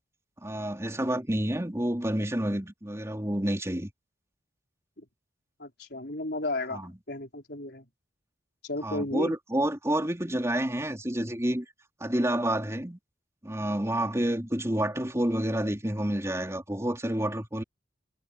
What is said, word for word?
आ, ऐसा बात नहीं है, वो परमिशन वगैरह वगैरह वो नहीं चाहिए। अच्छा, मतलब मजा आएगा, हाँ। कहने का मतलब ये है। चल हाँ, कोई नहीं। और और और भी कुछ जगहें हैं ऐसे, जैसे कि आदिलाबाद है। आ, वहाँ पे कुछ वाटरफॉल वगैरह देखने को मिल जाएगा, बहुत सारे वाटरफॉल